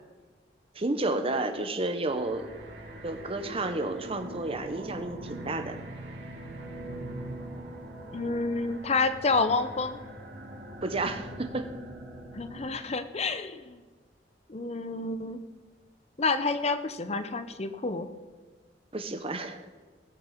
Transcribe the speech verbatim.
挺久的，就是有有歌唱，有创作呀，影响力挺大的。嗯，他叫汪峰。不叫。嗯，那他应该不喜欢穿皮裤。不喜欢。